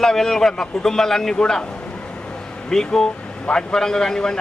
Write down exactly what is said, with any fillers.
వెళ్ళాలి కూడా మా కుటుంబాలన్నీ కూడా మీకు పార్టీ పరంగా కానివ్వండి